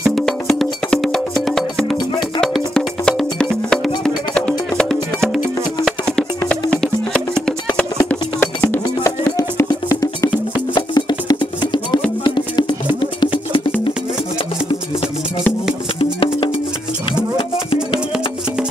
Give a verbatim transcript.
(no speech)